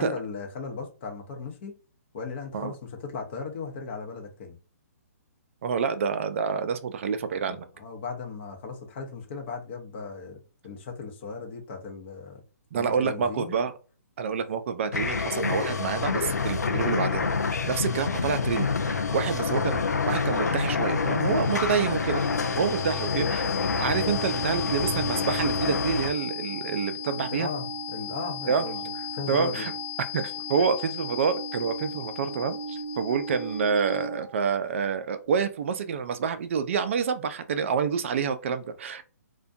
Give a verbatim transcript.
ال- خلى الباص بتاع المطار مشي، وقال لي لا انت اه. خلاص مش هتطلع الطياره دي وهترجع على بلدك تاني. اه لا، ده ده ناس متخلفه بعيد عنك. اه وبعد ما خلاص اتحلت المشكله، بعد جاب آه، الشاتل الصغيره دي بتاعت ال- ده انا اقول لك النقل موقف الجديده. بقى. انا اقول لك موقف بقى تاني حصل مع واحد معانا، بس في في اليوم اللي بعدها نفس الكلام، طلع ترند. واحد بس هو كان واحد كان مرتاح شويه، هو متدين وكده، هو مرتاح اوكي. عارف انت البتاع اللي بتلبسها المسبحه اللي في ايدك دي، اللي هي ال- ال- اللي بتسبح بت- بيها. اه ال- اه تمام. ال- فين تمام. الفضاء دي. هو واقفين في المطار، كانوا واقفين في المطار تمام. فبقول كان آه، ف آه، واقف وماسك المسبحه بايده ودي، عمال يسبح تاني، عمال يدوس عليها والكلام ده.